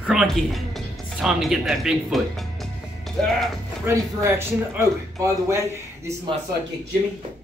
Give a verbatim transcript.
Crikey, it's time to get that Bigfoot. Uh, ready for action. Oh, by the way, this is my sidekick Jimmy.